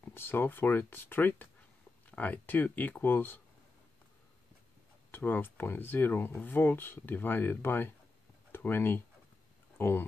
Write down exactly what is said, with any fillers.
solve for it straight. I two equals twelve point zero volts divided by twenty ohms.